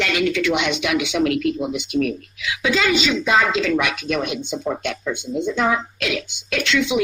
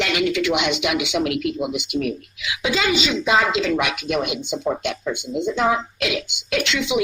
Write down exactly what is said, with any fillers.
that individual has done to so many people in this community. But that is your God-given right to go ahead and support that person, is it not? It is. It truthfully